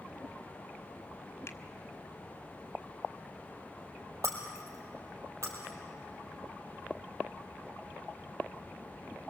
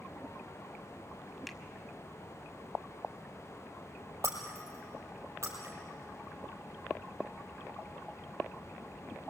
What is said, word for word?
(no speech)